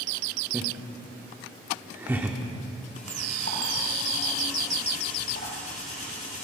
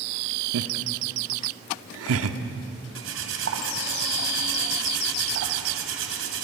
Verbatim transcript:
(no speech)